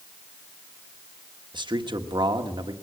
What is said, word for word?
The streets are broad and of a